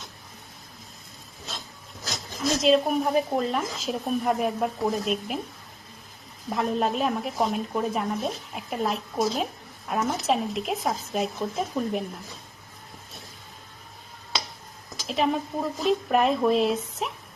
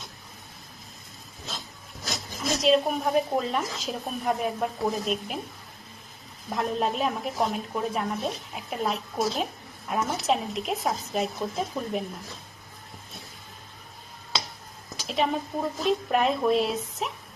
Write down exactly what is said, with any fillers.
আমি যেরকমভাবে করলাম সেরকমভাবে একবার করে দেখবেন। ভালো লাগলে আমাকে কমেন্ট করে জানাবেন, একটা লাইক করবেন, আর আমার চ্যানেলটিকে সাবস্ক্রাইব করতে ভুলবেন না। এটা আমার পুরোপুরি প্রায় হয়ে এসছে।